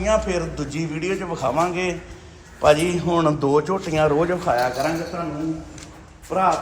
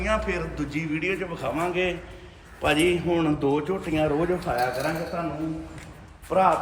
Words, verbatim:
ਫਿਰ ਦੂਜੀ ਵੀਡੀਓ 'ਚ ਵਿਖਾਵਾਂਗੇ ਭਾਜੀ। ਹੁਣ ਦੋ ਝੋਟੀਆਂ ਰੋਜ਼ ਵਿਖਾਇਆ ਕਰਾਂਗੇ ਤੁਹਾਨੂੰ ਭਰਾ।